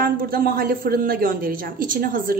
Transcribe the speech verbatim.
Ben burada mahalle fırınına göndereceğim. İçini hazırlayacağım.